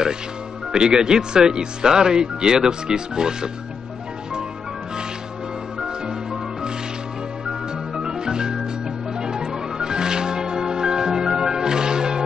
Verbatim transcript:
Пригодится и старый дедовский способ.